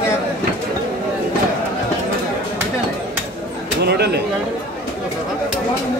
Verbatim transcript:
hotel है